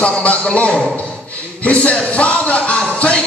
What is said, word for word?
Talking about the Lord. He said, Father, I thank